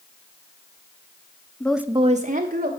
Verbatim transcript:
Both boys and girls